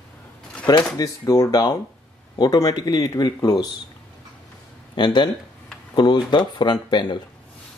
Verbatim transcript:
press this door down, automatically it will close, and then close the front panel.